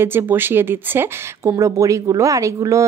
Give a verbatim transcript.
যে বসিয়ে দিচ্ছে কুমড়ো বড়িগুলো। আর এগুলো